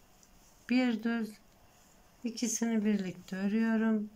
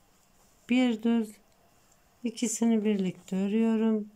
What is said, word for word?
bir düz, ikisini birlikte örüyorum.